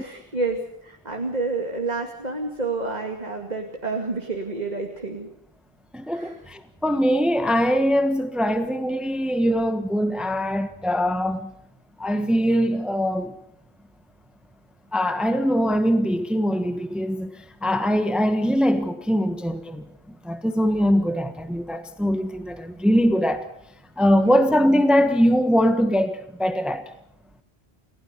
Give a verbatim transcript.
Yes, I'm the last one, so I have that uh, behavior, I think. For me, I am surprisingly, you know, good at. Uh, I feel. Uh, uh, I don't know. I mean, baking only because I, I I really like cooking in general. That is only I'm good at. I mean, that's the only thing that I'm really good at. Uh, what's something that you want to get better at?